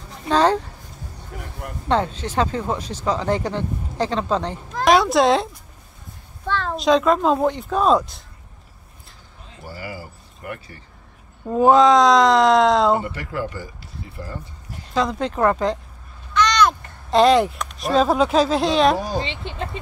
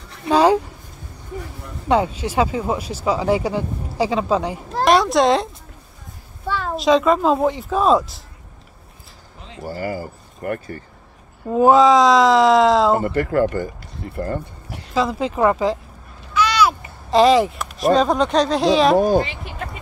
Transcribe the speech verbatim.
No? No, she's happy with what she's got, an egg and a, egg and a bunny. Found it? Wow. Show Grandma what you've got. Wow, crikey. Wow. And a big rabbit you found. Found the big rabbit. Egg. Egg. Should what? we have a look over here? Look more.